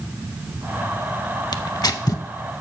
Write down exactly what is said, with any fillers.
(no speech)